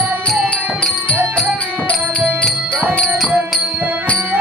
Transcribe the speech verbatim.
(no speech)